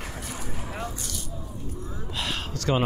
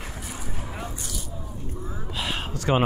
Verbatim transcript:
What's going on?